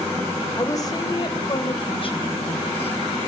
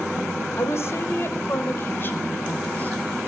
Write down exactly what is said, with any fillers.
I was sending it for an attention.